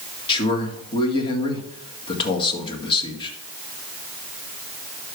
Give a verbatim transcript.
Sure, will ye, Henry? The tall soldier beseeched.